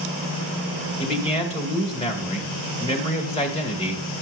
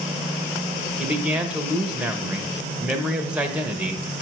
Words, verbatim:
He began to lose memory, memory of his identity,